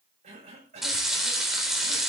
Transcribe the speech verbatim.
(no speech)